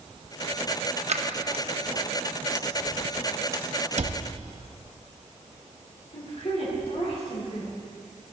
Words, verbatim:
The prudent forest improvement.